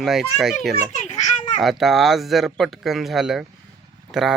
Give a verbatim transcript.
नाहीच काय केलं. आता आज जर पटकन झालं तर